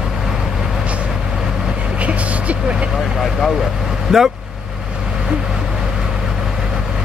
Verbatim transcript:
Can you do it? I ain't going nowhere. Nope.